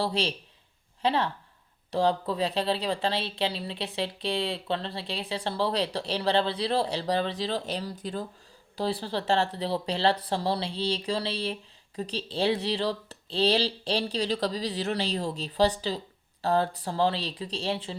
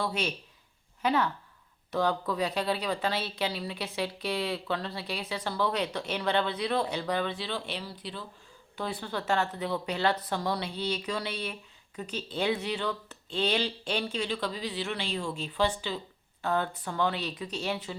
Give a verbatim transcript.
है है ना। तो आपको व्याख्या करके बताना कि क्या निम्न के सेट के क्वांटम संख्या के सेट संभव है। तो एन बराबर जीरो, एल बराबर जीरो, एम जीरो, तो इसमें बताना। तो देखो पहला तो संभव नहीं है। क्यों नहीं है? क्योंकि एल जीरो, एल एन की वैल्यू कभी भी जीरो नहीं होगी। फर्स्ट संभव नहीं है क्योंकि एन शून्य